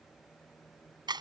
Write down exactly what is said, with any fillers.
(no speech)